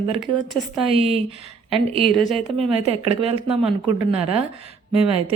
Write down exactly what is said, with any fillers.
అందరికీ వచ్చేస్తాయి. అండ్ ఈరోజు అయితే మేమైతే ఎక్కడికి వెళ్తున్నాం అనుకుంటున్నారా? మేమైతే